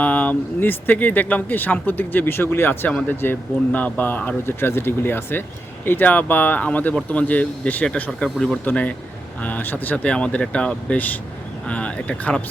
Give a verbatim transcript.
নিচ থেকেই দেখলাম কি সাম্প্রতিক যে বিষয়গুলি আছে আমাদের যে বন্যা বা আরও যে ট্র্যাজেডিগুলি আছে এইটা বা আমাদের বর্তমান যে দেশে একটা সরকার পরিবর্তনে সাথে সাথে আমাদের একটা বেশ একটা খারাপ